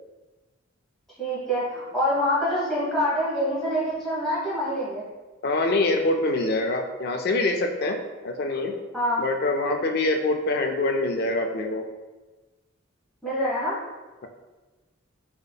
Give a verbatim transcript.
ठीक है। और वहां का जो सिम कार्ड है यहीं से लेके चलना है कि वहीं लेंगे? हाँ नहीं, एयरपोर्ट पे मिल जाएगा, यहाँ से भी ले सकते हैं, ऐसा नहीं है। हाँ। बट वहां पे भी एयरपोर्ट पे हैंड टू हैंड मिल जाएगा अपने को। मिल जाएगा ना?